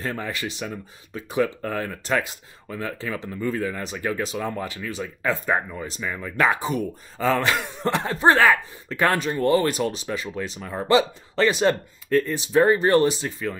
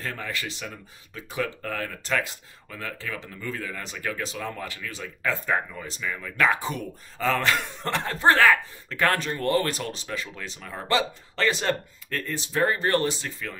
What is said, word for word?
him. I actually sent him the clip uh, in a text when that came up in the movie there, and I was like, yo, guess what I'm watching? He was like, F that noise, man. Like, not cool. Um, for that, The Conjuring will always hold a special place in my heart. But, like I said, it, it's very realistic feeling.